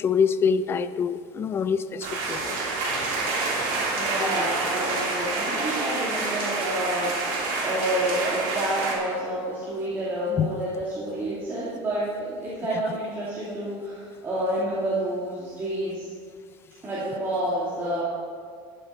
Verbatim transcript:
stories feel tied to you know only specific people. The story uh, more than the story itself, but it's kind of interesting to uh, remember those days at the pause, uh,